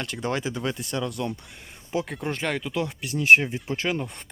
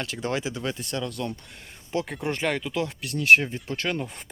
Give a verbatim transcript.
Давайте дивитися разом. Поки кружляю тут, пізніше відпочину.